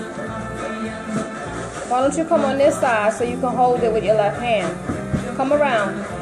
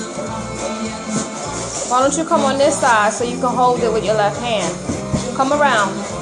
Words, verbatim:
Why don't you come on this side so you can hold it with your left hand? Come around.